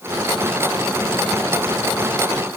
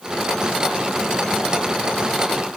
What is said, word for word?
(no speech)